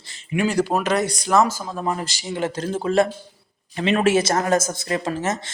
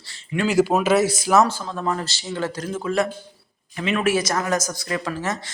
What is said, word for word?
இன்னும் இது போன்ற இஸ்லாம் சம்மந்தமான விஷயங்களை தெரிந்து கொள்ள நம்மளுடைய சேனலை சப்ஸ்கிரைப் பண்ணுங்கள்.